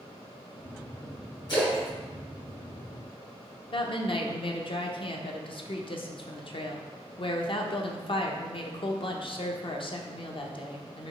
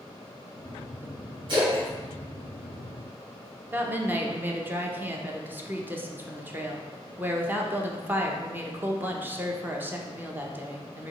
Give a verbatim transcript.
About midnight, we made a dry camp at a discreet distance from the trail, where, without building a fire, we made a cold lunch served for our second meal that day.